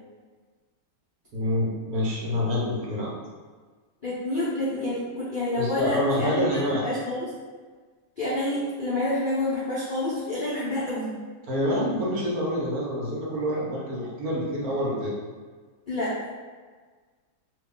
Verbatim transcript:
تمام ماشي، أنا معاكي فيها عامة. الاتنين الاتنين يعني كل يعني لو بس ولا أول في حاجة اغاني انا ما الجماعة. بحبهاش خالص، في اغاني لميادة الحناوي ما بحبهاش خالص، وفي اغاني بحبها قوي. يا جماعة احنا ما كناش قلنا أول الإجابات، ولا نزلنا كل واحد مركز وحطينا الاتنين أول وتاني. لا